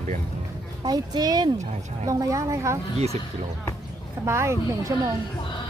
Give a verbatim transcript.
เดือนไปจีนใช่ใช่ลงระยะอะไรคะยี่สิบกิโลสบายหนึ่งชั่วโมง